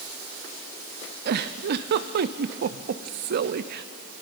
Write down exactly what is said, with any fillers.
I know, silly.